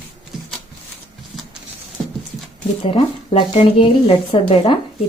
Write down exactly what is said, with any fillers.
ಈ ತರ ಲಟ್ಟಣಿಗೆ ಲಟ್ಸೋದು ಬೇಡ, ಈ